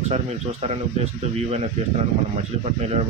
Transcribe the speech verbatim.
ఒకసారి మీరు చూస్తారనే ఉద్దేశంతో వ్యూ అనేది తీస్తున్నాను. మనం మచిలీపట్నం వెళ్ళే